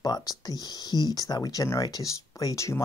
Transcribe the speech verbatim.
but the heat that we generate is way too much.